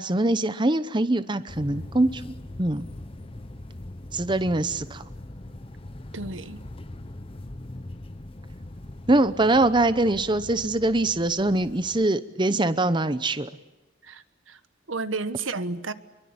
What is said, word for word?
什么那些，很有很有大可能公主，嗯，值得令人思考。对。那本来我刚才跟你说这是这个历史的时候，你你是联想到哪里去了？我联想到